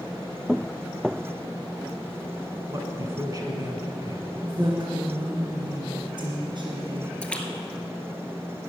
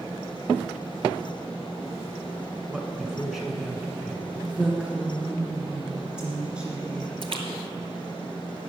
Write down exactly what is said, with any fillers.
What unfortunately